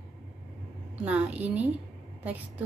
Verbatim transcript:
Nah, ini tekstur